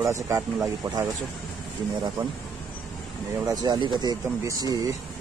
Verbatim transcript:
एउटा चाहिँ काट्नु लागि पठाएको छु किनेर पनि। एउटा चाहिँ अलिकति एकदम बेसी